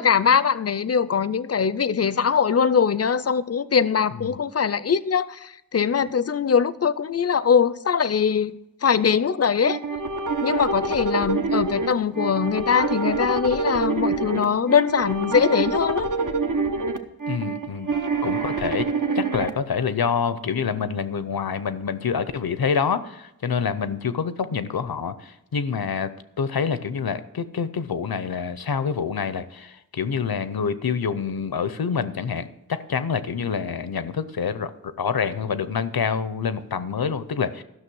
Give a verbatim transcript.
Cả ba bạn đấy đều có những cái vị thế xã hội luôn rồi nhá, xong cũng tiền bạc cũng Ừm. không phải là ít nhá. Thế mà tự dưng nhiều lúc tôi cũng nghĩ là "Ồ, sao lại phải đến mức đấy ấy?" Nhưng mà có thể là ở cái tầm của người ta thì người ta nghĩ là mọi thứ nó đơn giản, dễ đến hơn á. Ừm, ừm, cũng có thể, chắc là có thể là do, kiểu như là, mình là người ngoài, mình mình chưa ở cái vị thế đó, cho nên là mình chưa có cái góc nhìn của họ. Nhưng mà tôi thấy là, kiểu như là, cái cái cái vụ này là sau cái vụ này là, kiểu như là, người tiêu dùng ở xứ mình chẳng hạn, chắc chắn là, kiểu như là, nhận thức sẽ rõ rõ ràng hơn và được nâng cao lên một tầm mới luôn. Tức là